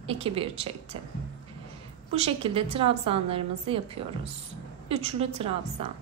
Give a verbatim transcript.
iki bir çektim. Bu şekilde trabzanlarımızı yapıyoruz. Üçlü trabzan.